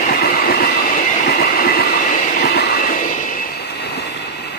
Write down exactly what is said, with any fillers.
(no speech)